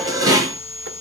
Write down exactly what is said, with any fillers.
(no speech)